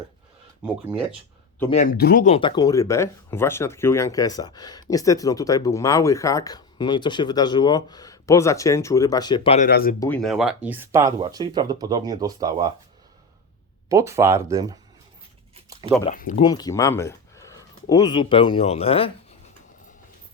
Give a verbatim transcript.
mógł mieć, to miałem drugą taką rybę właśnie na takiego Jankesa. Niestety, no tutaj był mały hak, no i co się wydarzyło? Po zacięciu ryba się parę razy bujnęła i spadła, czyli prawdopodobnie dostała po twardym. Dobra, gumki mamy uzupełnione.